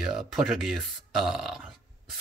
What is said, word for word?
uh, Portuguese uh,